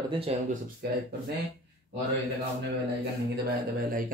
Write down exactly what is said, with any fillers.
कर दें, चैनल को सब्सक्राइब कर दें और अगर आपने बेल आइकन नहीं दबाया तो बेल आइकन